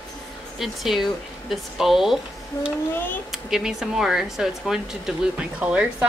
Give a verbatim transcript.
into this bowl. Mommy? Give me some more, so it's going to dilute my color some.